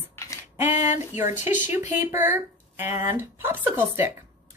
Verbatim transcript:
and your tissue paper and popsicle stick.